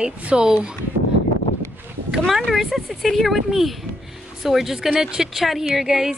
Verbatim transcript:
So come on, Larissa, sit here with me. So we're just gonna chit chat here, guys.